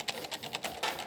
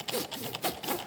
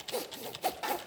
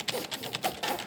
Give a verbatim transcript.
(no speech)